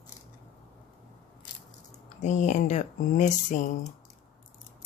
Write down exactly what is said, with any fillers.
then you end up missing